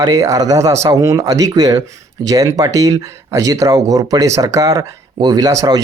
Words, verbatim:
सुमारे अर्धा तासाहून अधिक वेळ जयंत पाटील, अजितराव घोरपडे सरकार व विलासराव